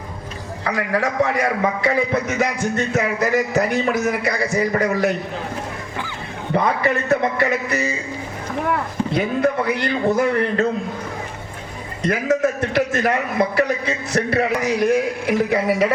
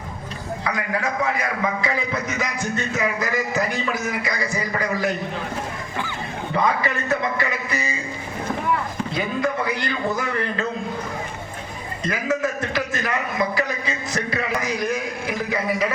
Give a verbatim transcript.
அண்ணன் எடப்பாடியார் மக்களை பற்றி தான் சிந்தித்தார்கள், தனி மனிதனுக்காக செயல்படவில்லை. வாக்களித்த மக்களுக்கு எந்த வகையில் உதவ வேண்டும், எந்தெந்த திட்டத்தினால் மக்களுக்கு சென்று அடையிலே இன்றைக்கு அண்ணன்